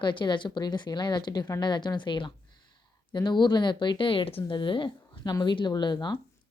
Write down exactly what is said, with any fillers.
வச்சு ஏதாச்சும் பொரியல் செய்யலாம், ஏதாச்சும் டிஃப்ரெண்ட்டாக ஏதாச்சும் ஒன்று செய்யலாம். இது வந்து ஊர்லேருந்து போயிட்டு எடுத்து வந்தது, நம்ம வீட்டில் உள்ளது தான்.